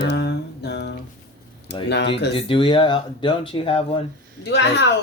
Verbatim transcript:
No, no. Like, no do, do, do we? Uh, don't you have one? Do I like, have?